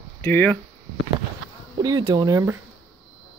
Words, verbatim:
Do you? What are you doing, Amber?